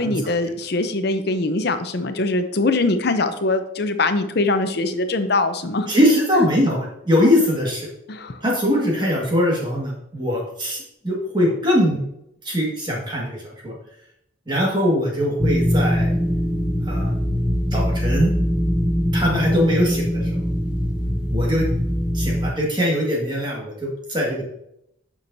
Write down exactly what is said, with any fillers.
对你的学习的一个影响是吗？就是阻止你看小说，就是把你推上了学习的正道是吗？其实倒没有，有意思的是，他阻止看小说的时候呢，我就会更去想看这个小说，然后我就会在啊、呃、早晨他们还都没有醒的时候，我就醒了，这天有一点点亮，我就在这个